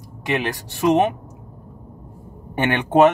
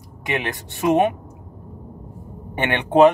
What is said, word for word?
que les subo, en el cual